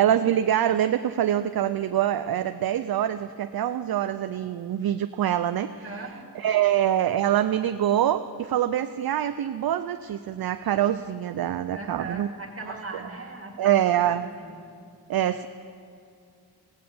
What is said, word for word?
Elas me ligaram, lembra que eu falei ontem que ela me ligou, era dez horas, eu fiquei até onze horas ali em vídeo com ela, né? Uhum. É, ela me ligou e falou bem assim, ah, eu tenho boas notícias, né? A Carolzinha da, da Calvin. Uhum. Aquela lá, né? É, a, é,